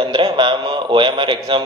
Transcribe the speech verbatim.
ಅಂದರೆ ma'am O M R exam